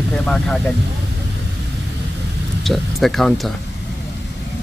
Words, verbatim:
kai ma ka gani the counter